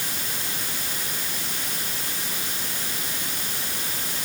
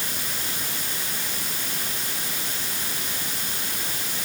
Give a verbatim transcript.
(no speech)